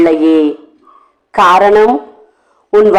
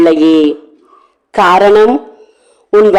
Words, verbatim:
இல்லையே. காரணம், உன்